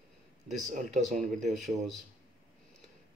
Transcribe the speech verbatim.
This ultrasound video shows